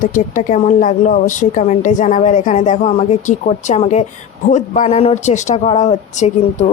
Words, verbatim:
তো কেকটা কেমন লাগলো অবশ্যই কমেন্টে জানাবে। আর এখানে দেখো আমাকে কি করছে, আমাকে ভূত বানানোর চেষ্টা করা হচ্ছে কিন্তু